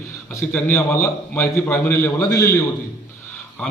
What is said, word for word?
अशी त्यांनी आम्हाला माहिती प्रायमरी लेवलला दिलेली होती.